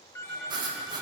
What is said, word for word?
(no speech)